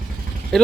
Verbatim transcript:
এটা